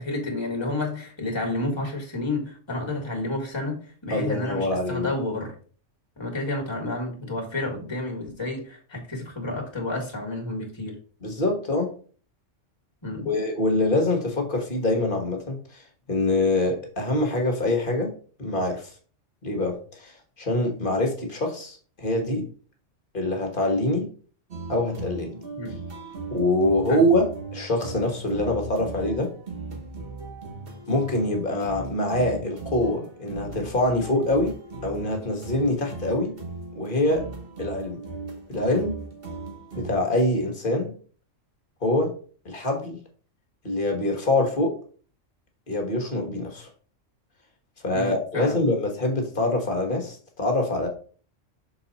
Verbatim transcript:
سهلت إن يعني اللي هم اللي اتعلموه في عشر سنين أنا أقدر أتعلمه في سنة، بحيث الله إن أنا مش ينور لسه عليك. بدور. أنا كده كده متع- متوفرة قدامي، وإزاي هكتسب خبرة أكتر وأسرع منهم بكتير. بالظبط اه. مم. و- واللي لازم تفكر فيه دايما عامة ان اهم حاجة في اي حاجة معارف. ليه بقى؟ عشان معرفتي بشخص هي دي اللي هتعليني او هتقللني، مم. حلو. وهو الشخص نفسه اللي انا بتعرف عليه ده ممكن يبقى معاه القوة انها ترفعني فوق قوي او انها تنزلني تحت قوي، وهي العلم. العلم بتاع اي انسان هو الحبل اللي يا بيرفعه لفوق يا بيشنق بيه نفسه. مم. فلازم فعلا. لما تحب تتعرف على ناس تتعرف على